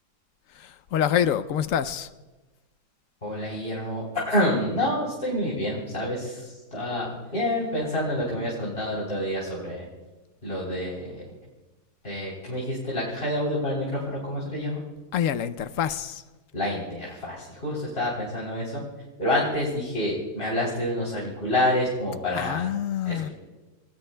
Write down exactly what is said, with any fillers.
Hola Jairo, ¿cómo estás? Hola Guillermo. No, estoy muy bien, ¿sabes? Estaba bien pensando en lo que me habías contado el otro día sobre lo de... Eh, ¿qué me dijiste? La caja de audio para el micrófono, ¿cómo se le llama? Ah, ya, la interfaz. La interfaz. Y justo estaba pensando en eso. Pero antes dije, me hablaste de unos auriculares como para... Ah, Eso.